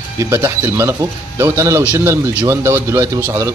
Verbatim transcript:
بيبقى تحت المنفو دوت. انا لو شلنا الجوان دوت دلوقتي، بصوا حضراتكم